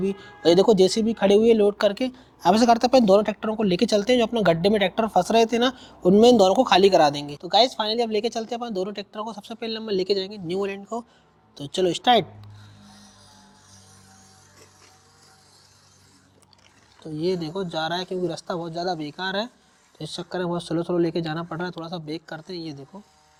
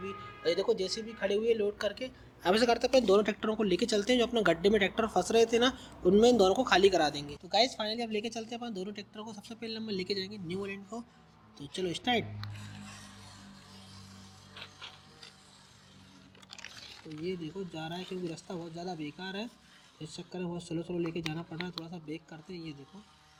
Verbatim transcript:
ये देखो जेसीबी खड़ी हुई है लोड करके। अब ऐसा करते हैं दोनों ट्रैक्टरों को लेके चलते हैं, जो अपने गड्ढे में ट्रैक्टर फंस रहे थे ना उनमें इन दोनों को खाली करा देंगे। तो गाइस फाइनली अब लेके चलते हैं अपन दोनों ट्रैक्टरों को। सबसे पहले हम लेके जाएंगे न्यू होलैंड को। तो चलो स्टार्ट। तो ये देखो जा रहा है क्योंकि रास्ता बहुत ज़्यादा बेकार है, तो इस चक्कर में बहुत स्लो स्लो लेके जाना पड़ रहा है। थोड़ा सा ब्रेक करते हैं। ये देखो